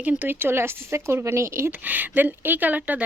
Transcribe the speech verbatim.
কিন্তু ঈদ চলে আসতেছে, কোরবানি ঈদ। দেন এই কালারটা